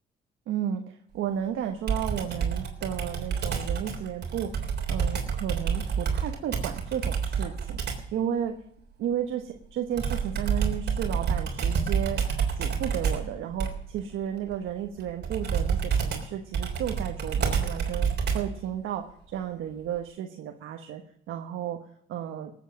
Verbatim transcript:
嗯，我能感受到我们的那种文学部，嗯，可能不太会管这种事情，因为因为这些这件事情相当于是老板直接嘱咐给我的，然后其实那个人力资源部的那些同事其实就在周边，他完全会听到这样的一个事情的发生，然后嗯。